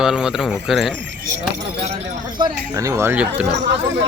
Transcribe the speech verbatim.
వాళ్ళు మాత్రం ఒకరే అని వాళ్ళు చెప్తున్నారు.